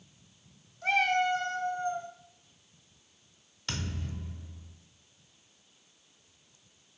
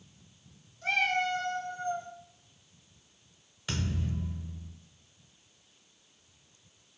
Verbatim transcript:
(no speech)